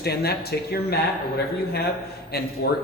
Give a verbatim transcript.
Stand that, take your mat or whatever you have, and or